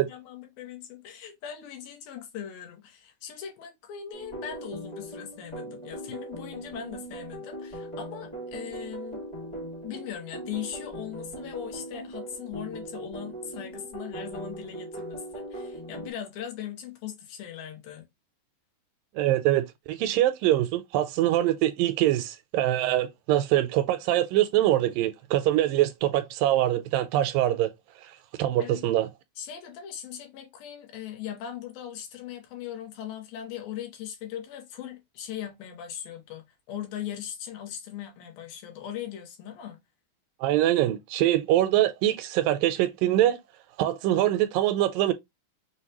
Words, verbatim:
Yapmadıkları için. Ben Luigi'yi çok seviyorum. Şimşek McQueen'i ben de uzun bir süre sevmedim. Ya filmin boyunca ben de sevmedim. Ama eee, bilmiyorum ya, değişiyor olması ve o işte Hudson Hornet'e olan saygısını her zaman dile getirmesi ya biraz biraz benim için pozitif şeylerdi. Evet, evet. Peki şey hatırlıyor musun? Hudson Hornet'i ilk kez eee, nasıl söyleyeyim, toprak sahayı hatırlıyorsun değil mi oradaki? Kasanın biraz ilerisinde toprak bir saha vardı. Bir tane taş vardı tam Evet. ortasında. Şey de değil mi? Şimşek McQueen e, ya ben burada alıştırma yapamıyorum falan filan diye orayı keşfediyordu ve full şey yapmaya başlıyordu. Orada yarış için alıştırma yapmaya başlıyordu. Oraya diyorsun değil mi? Aynen, aynen. Şey orada ilk sefer keşfettiğinde Hudson Hornet'i tam adını hatırlamıyorum.